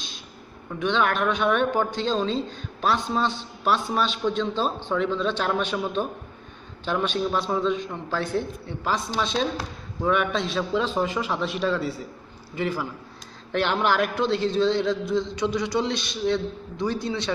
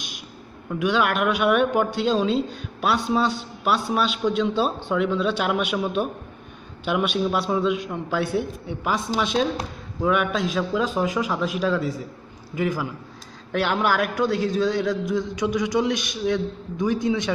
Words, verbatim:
দু হাজার আঠারো সালের পর থেকে উনি পাঁচ মাস পাঁচ মাস পর্যন্ত সরি বন্ধুরা চার মাসের মতো চার মাস কিংবা পাঁচ মাস মতো পাইছে। এই পাঁচ মাসের ওরা একটা হিসাব করে ছয়শো সাতাশি টাকা দিয়েছে জরিফানা। এই আমরা আরেকটাও দেখি এটা চোদ্দোশো চল্লিশ দুই তিন